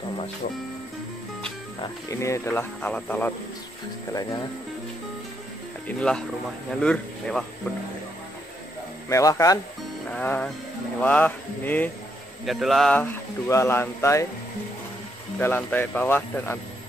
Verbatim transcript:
kita masuk. Nah, ini adalah alat-alat segalanya. Dan inilah rumahnya lur, mewah bener. Mewah kan? Nah, mewah. Ini, ini adalah dua lantai, ada lantai bawah dan